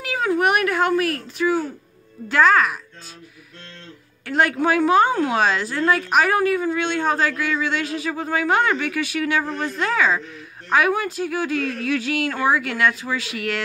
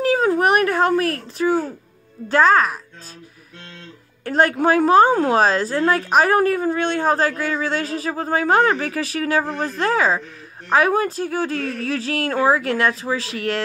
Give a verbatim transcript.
even willing to help me through that. Like, my mom was. And, like, I don't even really have that great a relationship with my mother because she never was there. I went to go to Eugene, Oregon. That's where she is.